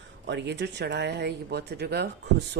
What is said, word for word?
और ये जो चढ़ाया है ये बहुत सी जगह खुश